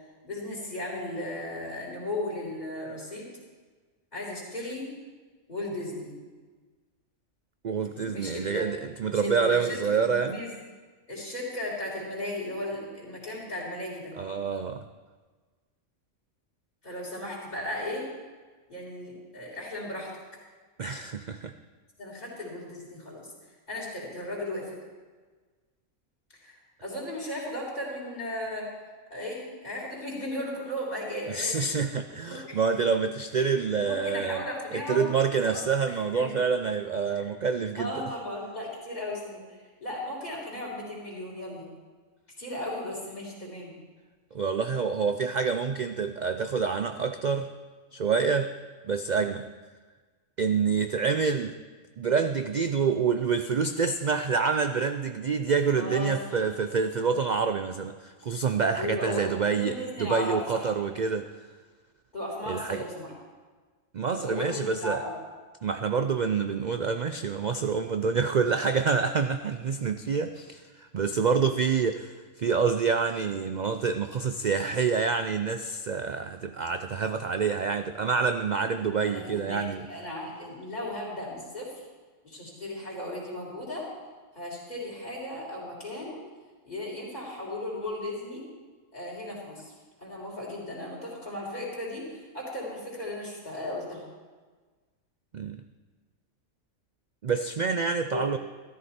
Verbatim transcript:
بزنس يعمل نمو للرصيد، عايز اشتري والت ديزني. والت ديزني اللي انت متربيه عليها وانت صغيره يعني؟ الشركه بتاعت الملاهي، اللي هو المكان بتاع الملاهي ده. اه فلو سمحت بقى ايه يعني، احلم براحتك. بس انا خدت الولت ديزني خلاص، انا اشتريت، الراجل وافق. اظن مش هياخد اكتر من ايه، هياخد ال مية مليون كلهم ايه. ما انت لو بتشتري التريد مارك نفسها الموضوع فعلا هيبقى مكلف اه جدا. طبعا، لا كتير قوي سنة. لا ممكن اقنعه ب ميتين مليون، يلا كتير قوي بس ماشي تمام. والله هو هو في حاجة ممكن تبقى تاخد عناء أكتر شوية بس أجمل، إن يتعمل براند جديد و- وال- والفلوس تسمح لعمل براند جديد ياكل الدنيا اه في في في, في الوطن العربي مثلا، خصوصا بقى الحاجات اللي ويبقى زي والت دبي ديزني دبي عربي وقطر صح، وكده. تبقى في مصر الحاجة لو سمحت. مصر يبقى والت ماشي ديزني بس، عربي. ما احنا برضو بن بنقول اه ماشي مصر ام الدنيا كل حاجة نسند فيها، بس برضو في في قصدي يعني مناطق مقاصد سياحية يعني الناس آه، هتبقى هتتهافت عليها يعني تبقى معلم من معالم دبي انا كده فهماك، يعني. انا ع- لو هبدأ من الصفر مش هشتري حاجة اوريدي موجودة، هشتري حاجة او مكان ي- ينفع احوله لوالت ديزني آه، هنا في مصر. انا موافقة جدا، انا متفقة مع الفكرة دي اكتر من الفكرة اللي انا شفتها قلتها. مم. بس اشمعنى يعني التعلق